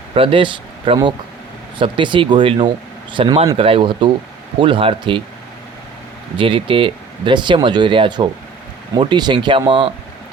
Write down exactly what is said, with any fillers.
પ્રદેશ પ્રમુખ શક્તિસિંહ ગોહિલનું સન્માન કરાયું હતું ફૂલહારથી। જે રીતે દ્રશ્યમાં જોઈ રહ્યા છો, મોટી સંખ્યામાં